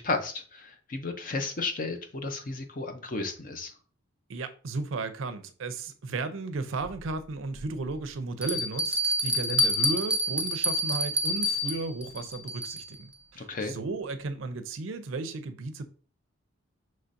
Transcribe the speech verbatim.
Passt. Wie wird festgestellt, wo das Risiko am größten ist? Ja, super erkannt. Es werden Gefahrenkarten und hydrologische Modelle genutzt, die Geländehöhe, Bodenbeschaffenheit und frühe Hochwasser berücksichtigen. Okay. So erkennt man gezielt, welche Gebiete